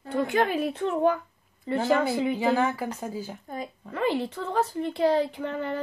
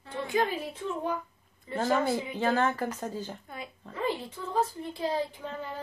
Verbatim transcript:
Ton cœur, il est tout droit. Le non, tien, non, mais il y en a un comme ça déjà. Ouais. Ouais. Non, il est tout droit, celui que, que Marina a.